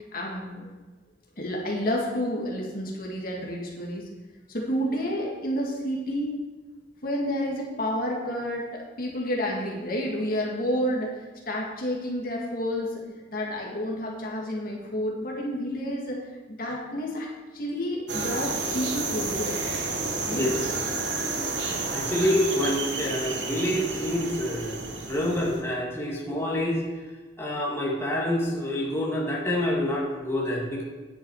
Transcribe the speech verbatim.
Um, l- I love to listen stories and read stories. So today in the city, when there is a power cut, people get angry, right? We are bored, start checking their phones that I don't have charge in my phone. But in village, darkness actually does feel closer, right? Actually, one uh, village means uh, remember uh, actually small age. Uh, my parents will go. Now that time I will not go there because